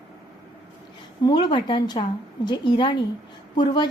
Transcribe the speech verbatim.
मूळ भटांच्या जे इराणी पूर्वज